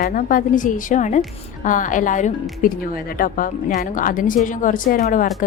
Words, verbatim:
അപ്പോൾ അതിന് ശേഷമാണ് എല്ലാവരും പിരിഞ്ഞു പോയത് കേട്ടോ. അപ്പം ഞാനും അതിന് ശേഷം കുറച്ച് നേരം കൂടെ വർക്ക്